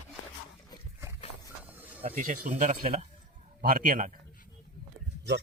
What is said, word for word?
अतिशय सुंदर असलेला भारतीय नाग.